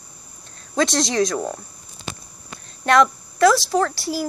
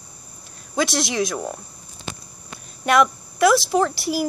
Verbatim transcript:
which is usual. Now, those fourteen